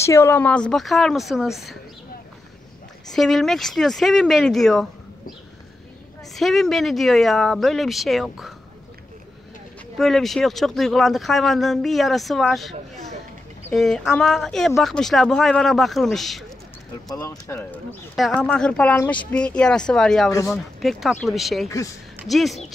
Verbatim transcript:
Şey olamaz, bakar mısınız? Sevilmek istiyor, sevin beni diyor. Sevin beni diyor ya, böyle bir şey yok. Böyle bir şey yok, çok duygulandık. Hayvanın bir yarası var. Ee, ama e, bakmışlar, bu hayvana bakılmış. Hırpalamışlar hayvanı. E, ama hırpalanmış bir yarası var yavrumun. Kız. Pek tatlı bir şey. Kız. Cins